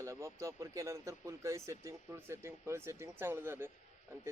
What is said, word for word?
बॉबचा वापर केल्यानंतर फुल काही सेटिंग फुल सेटिंग फळ सेटिंग चांगलं झालं आणि